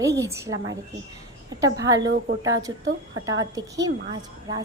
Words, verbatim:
হয়ে গেছিলাম আর কি। একটা ভালো গোটা জুতো হঠাৎ দেখি মাছ